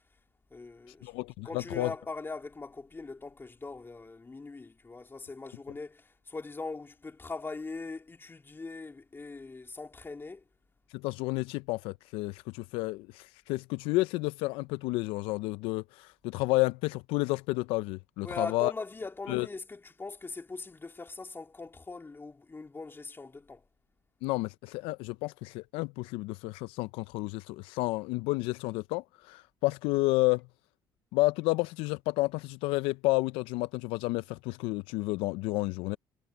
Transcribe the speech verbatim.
Euh, Je je- te retourne Continuer à vingt-trois heures. parler avec ma copine le temps que je dors vers euh, minuit, tu vois. Ça, c'est ma journée, soi-disant, où je peux travailler, étudier et s'entraîner. C'est ta journée type en fait. C'est ce que tu fais, c'est ce que tu essaies de faire un peu tous les jours, genre de, de, de travailler un peu sur tous les aspects de ta vie. Le Ouais, à travail, ton avis, à ton avis, le- est-ce que tu penses que c'est possible de faire ça sans contrôle ou une bonne gestion de temps? non, mais c'est, un- je pense que c'est impossible de faire ça sans contrôle ou gestion- sans une bonne gestion de temps. Parce que, euh, bah, tout d'abord, si tu gères pas ton temps, si tu te réveilles pas à huit heures du matin, tu vas jamais faire tout ce que tu veux dans- durant une journée.